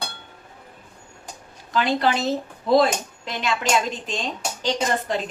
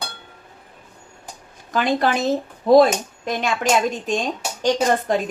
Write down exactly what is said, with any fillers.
કણી કણી હોય તો એને આપણે આવી રીતે એકરસ કરી